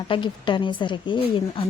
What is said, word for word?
gift అనేసరికి